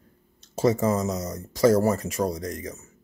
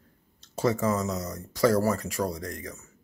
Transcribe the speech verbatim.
click on uh, player one controller. There you go.